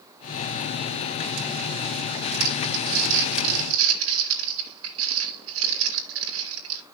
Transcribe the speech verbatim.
(no speech)